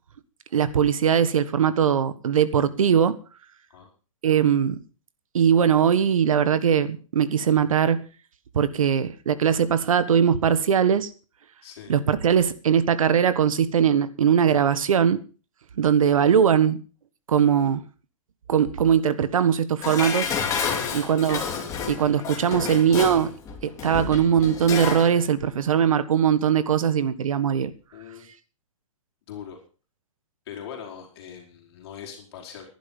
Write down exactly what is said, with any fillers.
las publicidades y el formato deportivo. Ah, Em, y bueno, hoy la verdad que me quise matar porque la clase pasada tuvimos parciales. sí, Los parciales en esta carrera consisten en, en una grabación donde evalúan cómo, cómo, cómo interpretamos estos formatos y cuando, y cuando escuchamos el mío estaba con un montón de errores, el profesor me marcó un montón de cosas y me quería morir. mm, duro. Pero bueno, em, no es un parcial